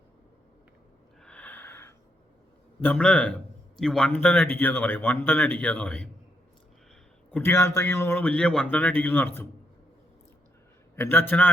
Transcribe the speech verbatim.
നമ്മൾ ഈ വണ്ടനടിക്കുക എന്ന് പറയും, വണ്ടനടിക്കുക എന്ന് പറയും. കുട്ടിക്കാലത്തെങ്കിലും നമ്മൾ വലിയ വണ്ടനടിക്കൽ നടത്തും. എൻ്റെ അച്ഛനാ